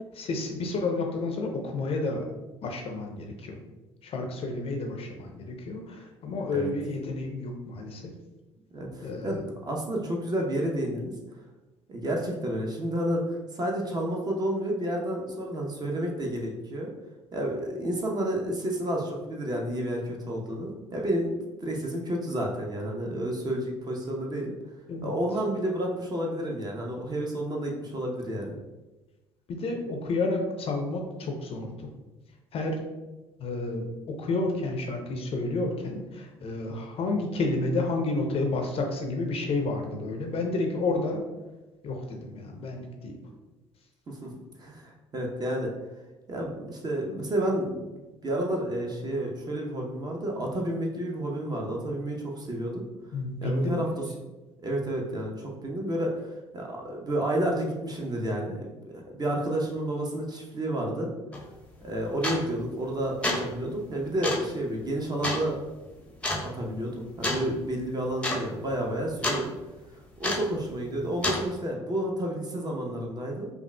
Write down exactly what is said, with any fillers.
Sesi bir sonraki noktadan sonra okumaya da başlaman gerekiyor. Şarkı söylemeye de başlaman gerekiyor. Ama öyle evet. bir yeteneğim yok maalesef. Evet. Ee, evet, aslında çok güzel bir yere değindiniz. Gerçekten öyle. Şimdi hani sadece çalmakla da olmuyor. Bir yerden sonra hani söylemek de gerekiyor. Yani insanların sesini az çok bilir yani iyi veya kötü olduğunu. Ya benim direkt sesim kötü zaten yani. Hani öyle söyleyecek pozisyonda değilim. Yani ondan bile bırakmış olabilirim yani. Hani o heves ondan da gitmiş olabilir yani. Bir de okuyarak çalmak çok zordu. Her e, okuyorken, şarkıyı söylüyorken e, hangi kelimede hangi notaya basacaksın gibi bir şey vardı böyle. Ben direkt orada yok dedim ya, benlik değil. Evet yani ya işte mesela ben bir aralar e, şeye, şöyle bir hobim vardı. Ata binmek gibi bir hobim vardı. Ata binmeyi çok seviyordum. Yani her hafta evet evet yani çok bindim. Böyle ya, böyle aylarca gitmişimdir yani. Bir arkadaşımın babasının çiftliği vardı. Ee, oraya gidiyorduk, orada ata biniyorduk. Yani bir de şey böyle geniş alanda ata biniyordum. Yani böyle belli bir alanda baya baya sürüyordum. O çok hoşuma gidiyordu. Ondan sonra işte bu tabii lise zamanlarımdaydı.